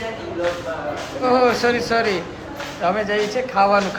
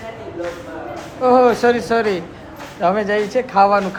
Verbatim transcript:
ઓહ sorry sorry અમે જઈએ છીએ ખાવાનું